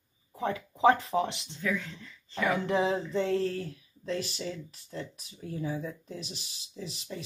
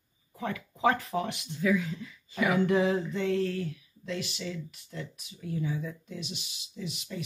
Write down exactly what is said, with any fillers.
quite quite fast. Very, yeah. And uh, they they said that, you know, that there's a there's space